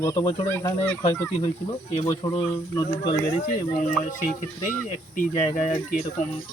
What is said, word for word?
গত বছরও এখানে ক্ষয়ক্ষতি হয়েছিল, এবছরও নদীর জল বেড়েছে এবং সেই ক্ষেত্রেই একটি জায়গায় আর কি এরকম